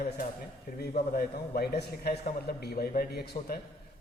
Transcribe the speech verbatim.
वैसे आपने, फिर भी एक बार बता देता हूँ, वाई डैश लिखा है इसका मतलब D Y by D x होता है,